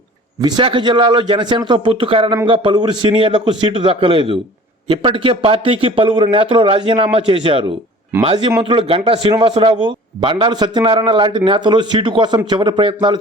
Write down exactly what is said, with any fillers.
విశాఖ జిల్లాలో జనసేనతో పొత్తు కారణంగా పలువురు సీనియర్లకు సీటు దక్కలేదు. ఇప్పటికే పార్టీకి పలువురు నేతలు రాజీనామా చేశారు. మాజీ మంత్రులు గంటా శ్రీనివాసరావు, బండారు సత్యనారాయణ లాంటి నేతలు సీటు కోసం చివరి ప్రయత్నాలు